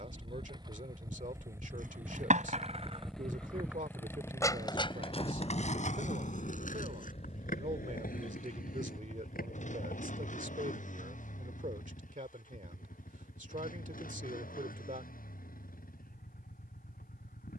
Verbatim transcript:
A merchant presented himself to insure two ships. It was a clear profit of fifteen thousand francs. Clear line, clear line. An old man who was digging busily at one of the beds stuck his spade in the earth and approached, cap in hand, striving to conceal a quid of tobacco.